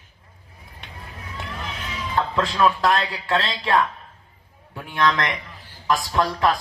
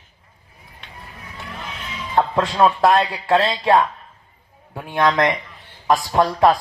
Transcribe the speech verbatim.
अब प्रश्न उठता है कि करें क्या? दुनिया में असफलता